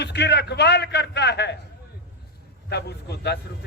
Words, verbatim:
उसकी रखवाल करता है तब उसको दस रुपए